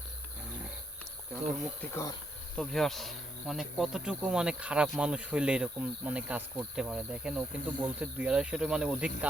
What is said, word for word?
মুক্তি কর। তো ভিউয়ার্স মানে কতটুকু মানে খারাপ মানুষ হইলে এরকম মানে কাজ করতে পারে দেখেন, ও কিন্তু বলছে দুই আড়াইশোটা মানে অধিক